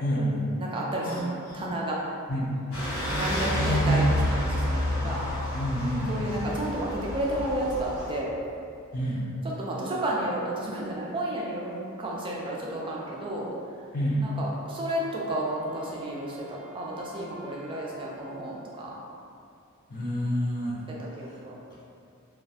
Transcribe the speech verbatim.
うん、なんかあったりするの棚が、うん、何が作りたいとか、うん、そういうなんかちゃんと分けてくれてるやつがあって、うん、ちょっとまあ図書館による図書館じゃない本屋によるかもしれないからちょっと分かんけど、うん、なんかそれとかを昔利用してた。あ、私今これぐらいですねこの本とか。うーん。やったっけ。